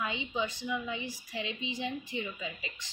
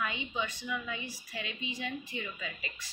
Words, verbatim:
high personalized therapies and therapeutics.